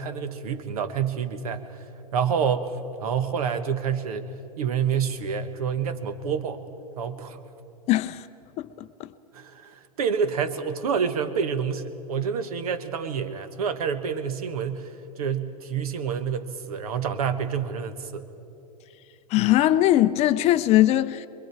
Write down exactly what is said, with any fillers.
看那个体育频道，看体育比赛，然后然后后来就开始一边一边学，说应该怎么播报，然后背那个台词。我从小就喜欢背这东西，我真的是应该去当演员，从小开始背那个新闻，就是体育新闻的那个词，然后长大背《甄嬛传》的词。啊，那你这确实就是